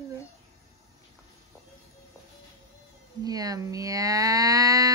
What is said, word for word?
Yeah, yeah.